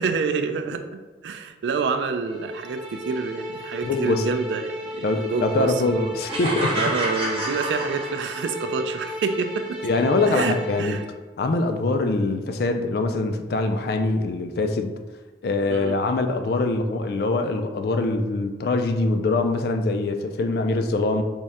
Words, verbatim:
لا وعمل حاجات كتير يعني حاجات كتير بوجبوس، جامدة يعني لو لو تعرف بوجبوس و... بوجبوس. آه، بيبقى فيها حاجات فيها اسقاطات شوية. يعني اقول لك على حاجه، يعني عمل ادوار الفساد اللي هو مثلا بتاع المحامي الفاسد. آه، أمم، عمل ادوار اللي هو اللي هو الادوار التراجيدي والدراما، مثلا زي في فيلم امير الظلام.